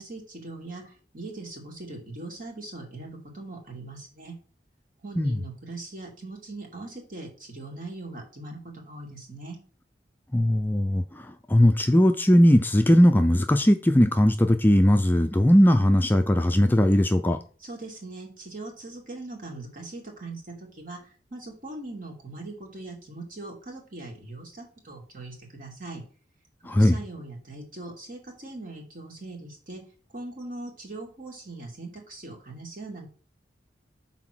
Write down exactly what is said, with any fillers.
すい治療や家で過ごせる医療サービスを選ぶこともありますね。本人の暮らしや気持ちに合わせて治療内容が決まることが多いですね。うん、おーあの治療中に続けるのが難しいっていうふうに感じたとき、まずどんな話し合いから始めたらいいでしょうか？そうですね。治療を続けるのが難しいと感じたときは、まず本人の困りごとや気持ちを家族や医療スタッフと共有してください。副はい。作用や体調、生活への影響を整理して、今後の治療方針や選択肢を話し合うな